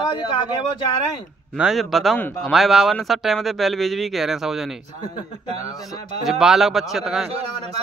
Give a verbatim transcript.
वो चाह रहे हैं ना ये बताऊं हमारे बाबा ने सब टाइम पहले भेज भी कह रहे हैं सौ जने जब बालक बच्चे तक